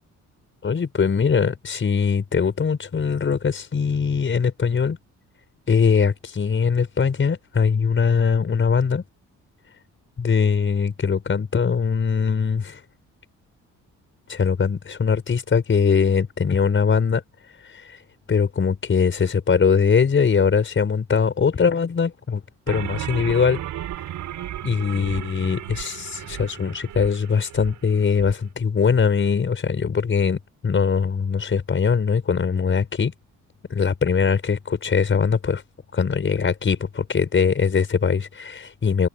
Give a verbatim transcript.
Oye, pues mira, si te gusta mucho el rock así en español, eh, aquí en España hay una, una banda de que lo canta un, se lo canta, es un artista que tenía una banda, pero como que se separó de ella y ahora se ha montado otra banda, como que- pero más individual. Y es, o sea, su música es bastante, bastante buena a mí, o sea, yo porque no, no soy español, ¿no? Y cuando me mudé aquí, la primera vez que escuché esa banda, pues cuando llegué aquí, pues porque es de, es de este país. Y me